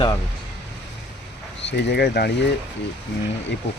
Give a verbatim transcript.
সেই জায়গায় দাঁড়িয়ে এই